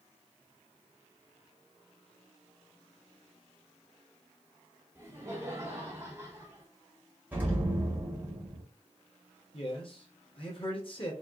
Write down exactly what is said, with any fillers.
Yes, I have heard it said